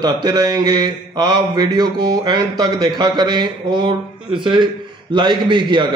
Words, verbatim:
बताते रहेंगे। आप वीडियो को एंड तक देखा करें और इसे लाइक भी किया करें।